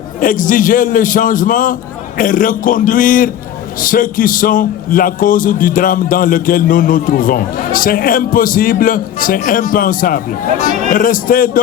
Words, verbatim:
exiger le changement et reconduire ceux qui sont la cause du drame dans lequel nous nous trouvons. C'est impossible, c'est impensable. Restez donc